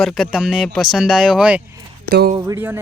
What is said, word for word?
work તમને પસંદ આવ્યો હોય તો વિડીયોને